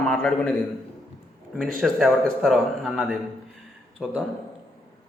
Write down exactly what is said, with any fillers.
మాట్లాడుకునేది మినిస్టర్స్ ఎవరికి ఇస్తారో అన్నది చూద్దాం.